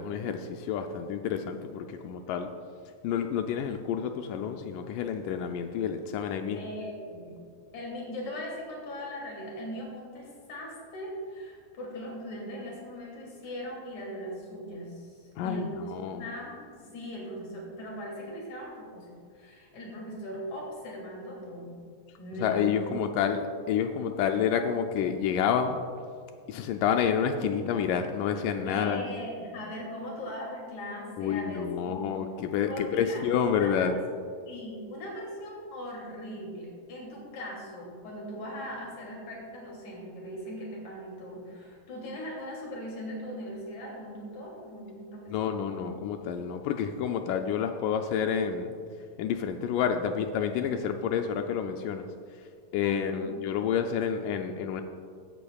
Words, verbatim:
un ejercicio bastante interesante porque como tal, no, no tienes el curso a tu salón, sino que es el entrenamiento y el examen ahí mismo. Eh, el, mi- yo te voy a decir con toda la realidad, el mío fue un desastre porque los estudiantes en ese momento hicieron, mira, de las suyas. Y Ay, el profesor no. Sam, sí, el profesor, pero parece que lo hicieron a propósito. El profesor observando todo. O sea, ellos No. como tal, ellos como tal era como que llegaban y se sentaban ahí en una esquinita a mirar, no decían nada. Eh, a ver cómo tú dabas la clase, Uy, a ver si... no, qué, pe- qué Horrible, presión, una ¿verdad? presión, sí, una presión horrible. En tu caso, cuando tú vas a hacer las prácticas docentes, que te dicen que te pagan y todo, ¿tú tienes alguna supervisión de tu universidad, algún tutor, algún No, profesor? no, no, como tal, no, porque es que como tal yo las puedo hacer en, en diferentes lugares. También, también tiene que ser por eso, ahora que lo mencionas. Ah, Eh, yo lo voy a hacer en, en, en una